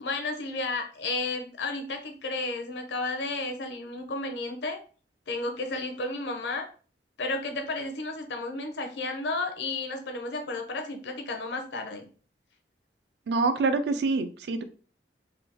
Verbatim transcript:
Bueno, Silvia, eh, ahorita qué crees, me acaba de salir un inconveniente, tengo que salir con mi mamá, pero ¿qué te parece si nos estamos mensajeando y nos ponemos de acuerdo para seguir platicando más tarde? No, claro que sí, sí.